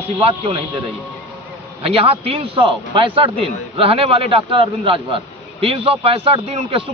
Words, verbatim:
आशीर्वाद क्यों नहीं दे रही है। यहाँ तीन सौ पैंसठ दिन रहने वाले डॉक्टर अरविंद राजभर तीन सौ पैंसठ दिन उनके